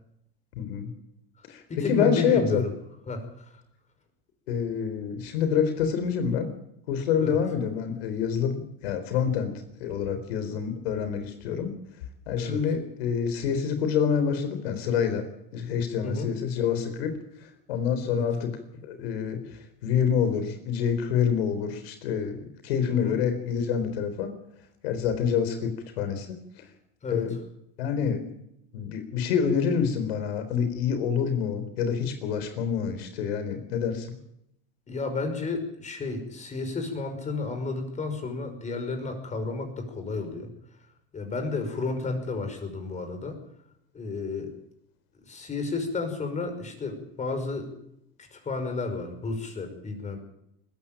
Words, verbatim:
Hı hı. Bir Peki tek ben şey maddeyi yapsam, bilmiyorum. Heh. eee, şimdi grafik tasarımcıyım ben. Kurslarım devam Evet. ediyor. Ben e, yazılım yani frontend e, olarak yazılım öğrenmek istiyorum. Yani Evet. şimdi e, C S S'i kurcalamaya başladım yani sırayla. H T Hı M L, hı. C S S, JavaScript. Ondan sonra Evet. artık e, Vue mi olur, jQuery mi olur? İşte Hı keyfime hı. göre gideceğim bir tarafa. Gerçi zaten JavaScript kütüphanesi. E, Evet. Yani bir, bir şey önerir misin bana? Hani iyi olur mu? Ya da hiç bulaşma mı? İşte yani ne dersin? Ya bence şey C S S mantığını anladıktan sonra diğerlerini kavramak da kolay oluyor. Ya ben de frontend'le başladım bu arada. Ee, C S S'ten sonra işte bazı kütüphaneler var. Bootstrap bilmem